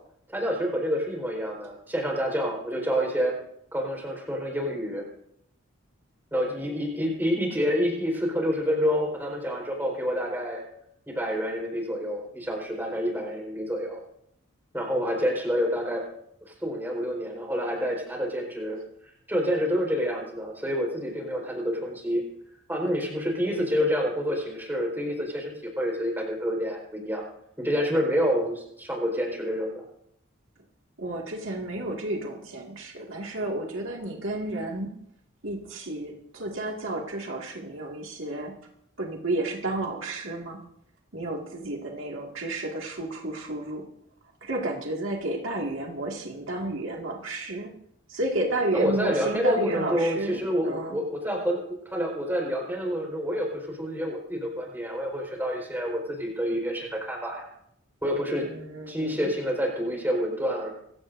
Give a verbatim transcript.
家教其实和这个是一模一样的，线上家教我就教一些高中生、初中生英语，然后一一一一一节一一次课六十分钟，和他们讲完之后给我大概一百元人民币左右，一小时大概一百元人民币左右，然后我还坚持了有大概四五年五六年了，后来还带其他的兼职，这种兼职都是这个样子的，所以我自己并没有太多的冲击啊。那你是不是第一次接触这样的工作形式，第一次切身体会，所以感觉会有点不一样？你之前是不是没有上过兼职这种的？我之前没有这种兼职，但是我觉得你跟人一起做家教，至少是你有一些，不，你不也是当老师吗？你有自己的那种知识的输出输入，这感觉在给大语言模型当语言老师，所以给大语言模型当语言老师。其实我、嗯、我我在和他聊，我在聊天的过程中，我也会输出一些我自己的观点，我也会学到一些我自己对于一件事的看法呀。我也不是机械性的在读一些文段，